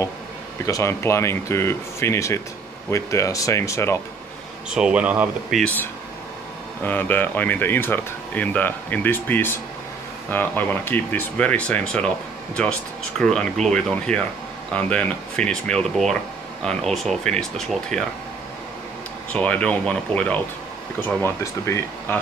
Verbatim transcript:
because I'm planning to finish it with the same setup. So when I have the piece, uh, the, I mean the insert in the in this piece, uh, I want to keep this very same setup, just screw and glue it on here, and then finish mill the bore and also finish the slot here. So I don't want to pull it out because I want this to be as